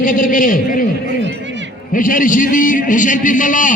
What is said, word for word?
हुशारी शिदी हुशारती मला